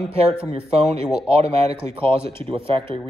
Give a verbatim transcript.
Unpair it from your phone, it will automatically cause it to do a factory reset.